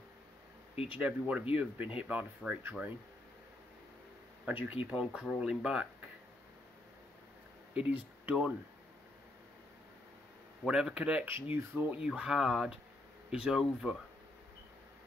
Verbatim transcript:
Each and every one of you have been hit by the freight train, and you keep on crawling back. It is done. Whatever connection you thought you had is over.